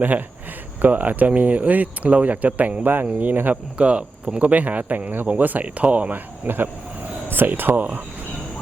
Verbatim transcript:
นะฮะก็อาจจะมีเอ้ยเราอยากจะแต่งบ้างอย่างนี้นะครับก็ผมก็ไปหาแต่งนะครับผมก็ใส่ท่อมานะครับใส่ท่อ